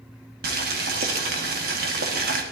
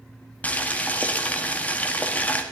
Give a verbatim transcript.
(no speech)